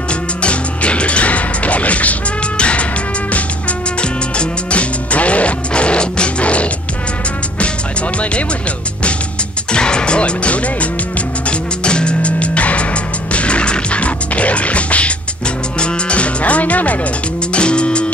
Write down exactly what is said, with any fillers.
You're listening, bollocks. No, no, no. I thought my name was No. Oh, I'm a no name. Bollocks. But now I know my name.